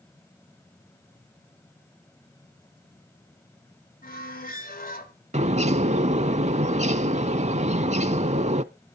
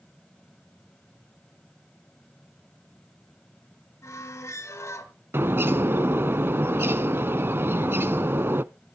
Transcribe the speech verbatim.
(no speech)